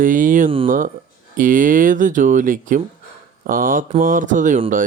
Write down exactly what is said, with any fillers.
ചെയ്യുന്ന ഏത് ജോലിക്കും ആത്മാർത്ഥതയുണ്ടായി